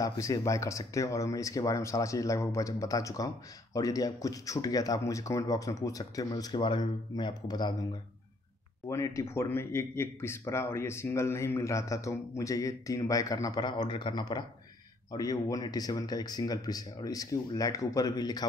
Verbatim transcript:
आप इसे बाय कर सकते हो। और मैं इसके बारे में सारा चीज़ लगभग बता चुका हूँ, और यदि आप कुछ छूट गया तो आप मुझे कमेंट बॉक्स में पूछ सकते हो, मैं उसके बारे में मैं आपको बता दूंगा। वन एटी फोर में एक एक पीस पड़ा और ये सिंगल नहीं मिल रहा था, तो मुझे ये तीन बाय करना पड़ा, ऑर्डर करना पड़ा। और ये वन एटी सेवन का एक सिंगल पीस है, और इसकी लाइट के ऊपर भी लिखा